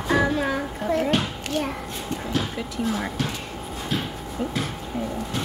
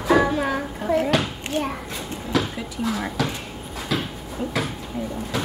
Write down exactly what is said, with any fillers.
Um, uh, Cover put, it? Yeah. Good teamwork. Oops, there you go.